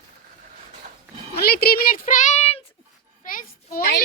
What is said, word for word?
Only three minutes, friends. Friends, only